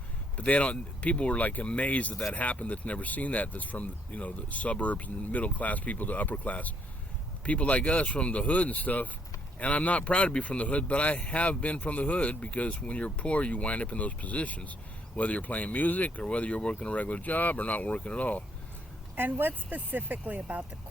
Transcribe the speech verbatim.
But they don't. People were like amazed that that happened. That's never seen that. That's from you know the suburbs and middle class people to upper class people like us from the hood and stuff. And I'm not proud to be from the hood, but I have been from the hood, because when you're poor, you wind up in those positions, whether you're playing music or whether you're working a regular job or not working at all. And what specifically about the